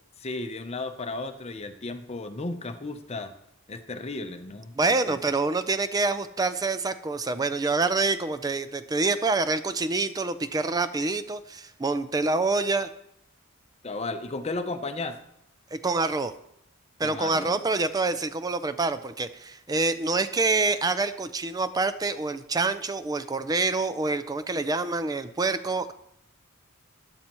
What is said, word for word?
Sí, de un lado para otro y el tiempo nunca ajusta. Es terrible, ¿no? Bueno, Porque pero uno tiene que ajustarse a esas cosas. Bueno, yo agarré, como te, te, te dije, pues agarré el cochinito, lo piqué rapidito, monté la olla cabal. ¿Y con qué lo acompañás? eh, con arroz. Pero Con con arroz, arroz. pero ya te voy a decir cómo lo preparo, porque eh, no es que haga el cochino aparte, o el chancho, o el cordero, o el, ¿cómo es que le llaman? El puerco.